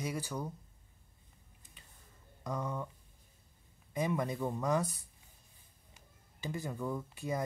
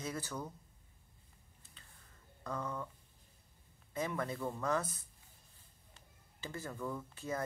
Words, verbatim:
लेखेको छु m भनेको मास टेम्परेचरको केआई